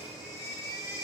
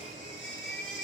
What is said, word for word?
(no speech)